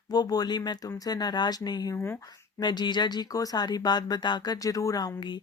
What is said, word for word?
वो बोली, मैं तुमसे नाराज नहीं हूँ, मैं जीजा जी को सारी बात बताकर जरूर आऊँगी।